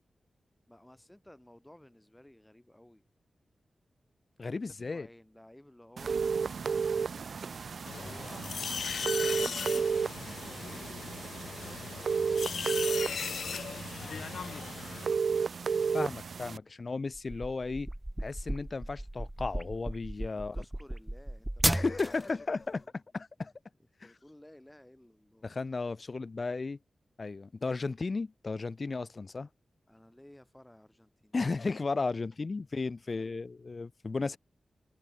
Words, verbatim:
بقى ما اصل انت الموضوع بالنسبه لي غريب قوي. غريب انت في ازاي؟ نوعين، لعيب اللي هو يعني عامل فاهمك فاهمك عشان هو ميسي اللي هو ايه، تحس ان انت ما ينفعش تتوقعه هو بي تذكر الله. انت بتقول لا اله الا الله. دخلنا في شغلة بقى ايه. ايوه انت ارجنتيني، انت ارجنتيني اصلا صح؟ انا ليا فرع ارجنتيني. ليك فرع ارجنتيني فين؟ في في بوناس